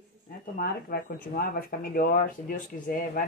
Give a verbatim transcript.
Né? Tomara que vai continuar, vai ficar melhor, se Deus quiser, vai